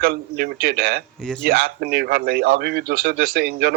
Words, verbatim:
limited है, ये आत्मनिर्भर नहीं, अभी भी दूसरे देश से इंजनों